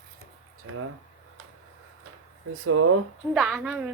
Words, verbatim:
자, 그래서 근데 안 하면